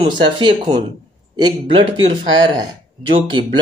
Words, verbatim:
Musaffah खून एक blood purifier है जो कि